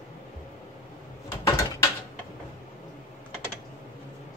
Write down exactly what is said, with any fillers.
(no speech)